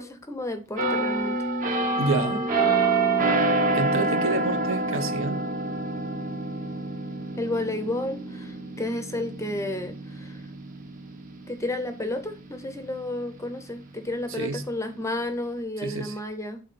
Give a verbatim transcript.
Eso es como deporte realmente. Ya. Entonces, ¿qué deporte que hacían? El voleibol, que es el que que tira la pelota, no sé si lo conoces, que tira la pelota sí, con las manos y sí, hay sí, una sí. malla